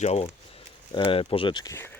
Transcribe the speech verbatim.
działo e, porzeczki.